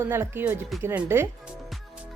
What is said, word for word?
ഒന്ന് ഇളക്കി യോജിപ്പിക്കുന്നുണ്ട്.